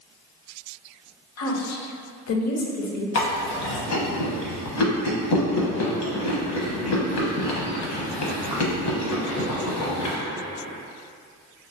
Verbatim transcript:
Hush, the music is being...